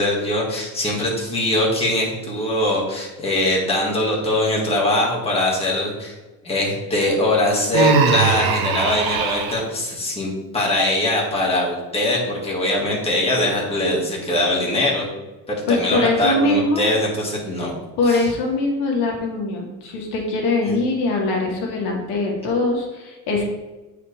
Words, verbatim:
Yo siempre fui yo quien estuvo eh, dándolo todo en el trabajo para hacer este, horas extras, generaba dinero extra pues, sin, para ella, para ustedes, porque obviamente ella deja- le, se quedaba el dinero, pero Pues también lo por eso gastaba con mismo, ustedes, entonces no. por eso mismo es la reunión. Si usted quiere venir y hablar eso delante de todos, es